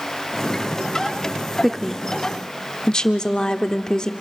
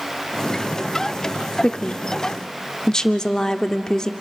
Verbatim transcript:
Quickly, when she was alive with enthusiasm.